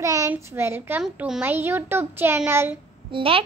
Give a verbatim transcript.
friends, welcome to my YouTube channel. Let's